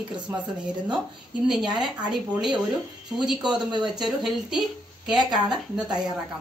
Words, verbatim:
Christmas നേരുന്നു. ഇന്ന് ഞാൻ അടിപൊളി ഒരു സൂചിക്കോതമ്പ് വെച്ചൊരു ഹെൽത്തി കേക്കാണ് ഇന്ന് തയ്യാറാക്കാം.